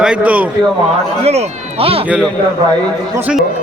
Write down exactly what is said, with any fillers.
তাই তো গেল গেল